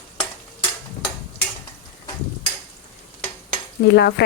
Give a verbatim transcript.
ఇలా ఫ్రై